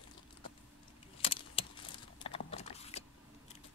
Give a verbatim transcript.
(no speech)